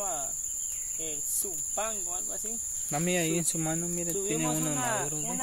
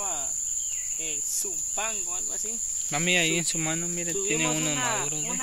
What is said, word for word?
Eh, Zumpango, algo así. Mami, ahí en su mano, mire, tiene uno maduro.